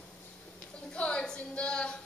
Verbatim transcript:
From the cards in the